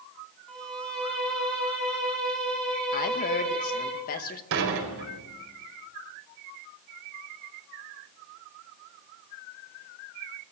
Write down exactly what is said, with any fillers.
I've heard that some professors...